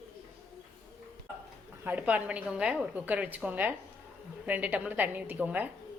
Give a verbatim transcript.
அடுப்பு ஆன் பண்ணிக்கோங்க. ஒரு குக்கர் வச்சுக்கோங்க. ரெண்டு டம்ளர் தண்ணி ஊற்றிக்கோங்க.